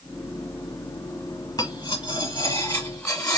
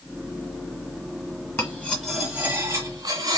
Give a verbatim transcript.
(no speech)